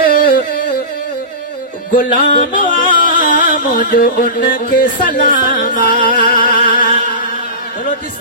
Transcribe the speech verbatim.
गुलाम मुझो उनके सलाम।